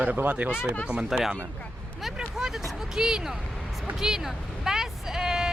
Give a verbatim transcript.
перебивати його своїми коментарями. Ми приходимо спокійно, спокійно, без... Е